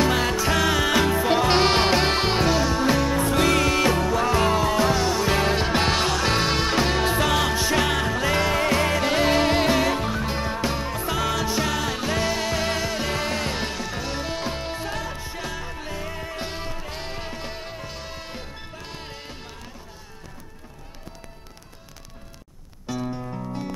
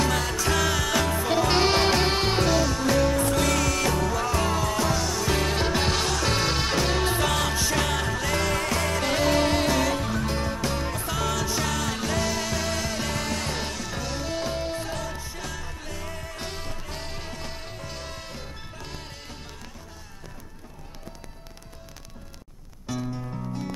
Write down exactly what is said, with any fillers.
(no speech)